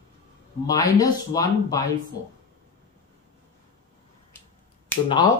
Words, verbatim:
minus one by four. So now